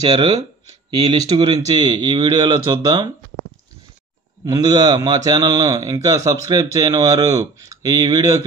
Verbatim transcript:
ఇచ్చారు. ఈ లిస్ట్ గురించి ఈ వీడియోలో చూద్దాం. ముందుగా మా ఛానల్ను ఇంకా సబ్స్క్రైబ్ చేయని వారు ఈ వీడియో